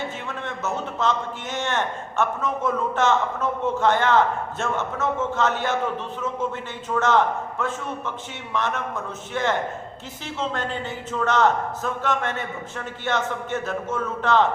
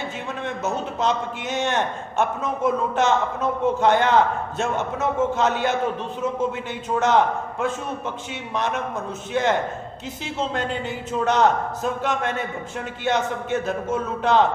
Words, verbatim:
जीवन में बहुत पाप किए हैं, अपनों को लूटा, अपनों को खाया, जब अपनों को खा लिया तो दूसरों को भी नहीं छोड़ा। पशु पक्षी मानव मनुष्य किसी को मैंने नहीं छोड़ा, सबका मैंने भक्षण किया, सबके धन को लूटा।